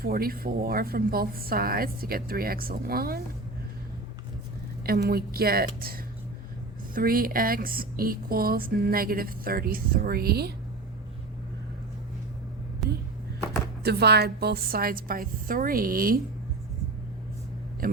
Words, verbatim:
forty-four from both sides to get three x along, and we get three x equals negative thirty-three. Divide both sides by three.